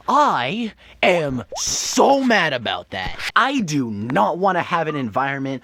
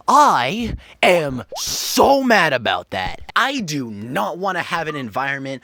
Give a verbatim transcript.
I am so mad about that. I do not want to have an environment